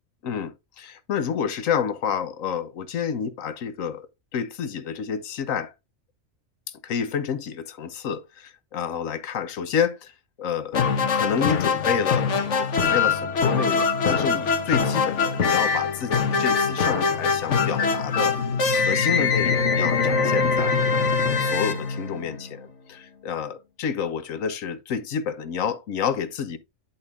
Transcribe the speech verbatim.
嗯，那如果是这样的话，呃，我建议你把这个对自己的这些期待，可以分成几个层次，然后来看。首先，呃，可能你准备了准备了很多内容，但是你最基本的，你要把自己这次上台想表达的核心的内容要展现在所有的听众面前。呃，这个我觉得是最基本的，你要你要给自己